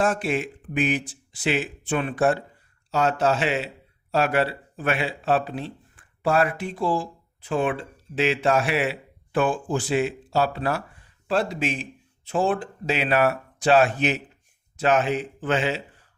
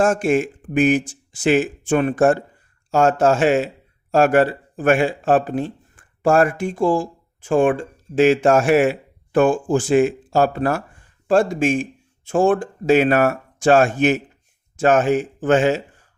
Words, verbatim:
के बीच से चुनकर आता है। अगर वह अपनी पार्टी को छोड़ देता है तो उसे अपना पद भी छोड़ देना चाहिए, चाहे वह